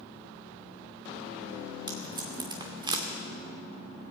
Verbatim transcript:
(no speech)